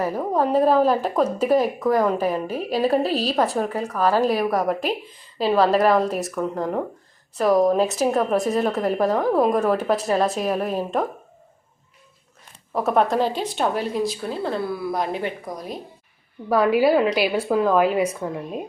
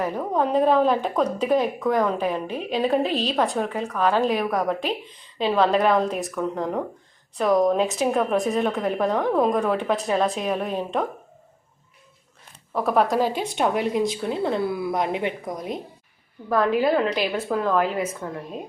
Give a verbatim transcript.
వంద గ్రాములు అంటే కొద్దిగా ఎక్కువే ఉంటాయండి, ఎందుకంటే ఈ పచ్చిమిరపకాయలు కారం లేవు కాబట్టి నేను వంద గ్రాములు తీసుకుంటున్నాను. సో నెక్స్ట్ ఇంకా ప్రొసీజర్లోకి వెళ్ళిపోదాం. గోంగూర రోటి పచ్చడి ఎలా చేయాలో ఏంటో. ఒక పక్కన అయితే స్టవ్ వెలిగించుకుని మనం బాండి పెట్టుకోవాలి. బాండీలో రెండు టేబుల్ స్పూన్లు ఆయిల్ వేసుకున్నానండి.